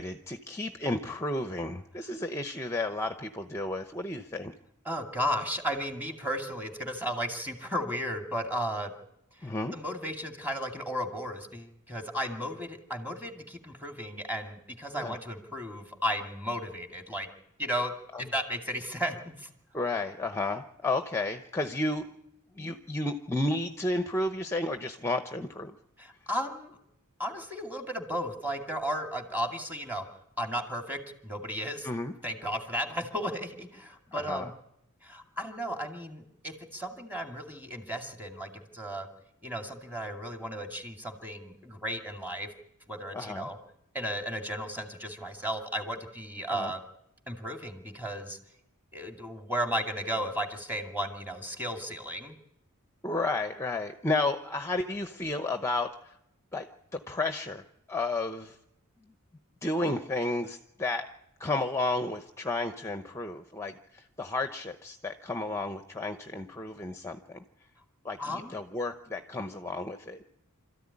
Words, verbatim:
to keep improving? This is an issue that a lot of people deal with. What do you think? Oh gosh, I mean, me personally, it's gonna sound like super weird, but uh, the Mhm. motivation is kind of like an Ouroboros because I'm motivated. I'm motivated to keep improving, and because I Yeah. want to improve, I'm motivated. Like, you know, if that makes any sense. Right. Uh-huh. Okay. Because you you you need to improve, you're saying, or just want to improve? Um, honestly, a little bit of both. Like, there are uh, obviously, you know, I'm not perfect. Nobody is. Mhm. Thank God for that, by the way. But Uh-huh. um, I don't know. I mean, if it's something that I'm really invested in, like if it's a, you know, something that I really want to achieve something great in life, whether it's, you Uh-huh. know, in a in a general sense or just for myself, I want to be Uh-huh. uh improving because uh, where am I going to go if I just stay in one, you know, skill ceiling? Right, right. Now, how do you feel about, like, the pressure of doing things that come along with trying to improve, like the hardships that come along with trying to improve in something, like y the Um, work that comes along with it?